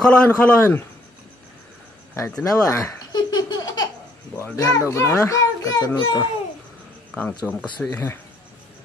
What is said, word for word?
Khalahin khalahin. Ay tinawa. Boleh ada benar. Kacang itu. Kang cum kesui.